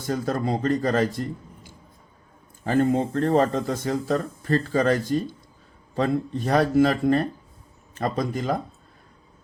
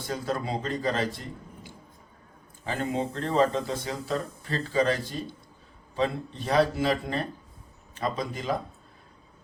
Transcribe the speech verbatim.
असेल तर मोकळी करायची आणि मोकळी वाटत असेल तर फिट करायची, पण ह्या नटने आपण तिला